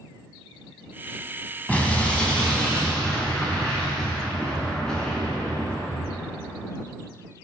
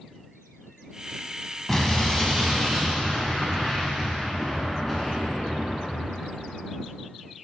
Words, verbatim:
(no speech)